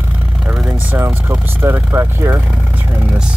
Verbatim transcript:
Everything sounds copacetic back here. Turn this